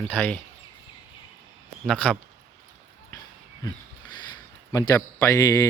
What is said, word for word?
ไทยนะครับมันจะไป